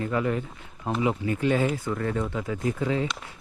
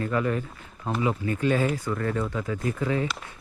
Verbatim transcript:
मेघालय हम लोग निकले हैं, सूर्य देवता तो दिख रहे हैं।